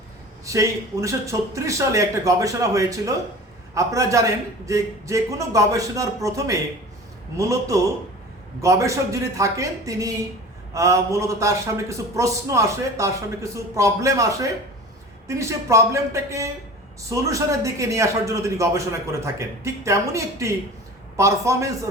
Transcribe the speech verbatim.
সেই উনিশশো ছত্রিশ সালে একটা গবেষণা হয়েছিল। আপনারা জানেন যে যে কোনো গবেষণার প্রথমে মূলত গবেষক যিনি থাকেন তিনি মূলত তার সামনে কিছু প্রশ্ন আসে, তার সামনে কিছু প্রবলেম আসে, তিনি সেই প্রবলেমটাকে সলিউশনের দিকে নিয়ে আসার জন্য তিনি গবেষণা করে থাকেন। ঠিক তেমনই একটি পারফরমেন্স